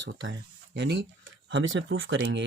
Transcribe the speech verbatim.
होता है। यानी हम इसमें प्रूफ करेंगे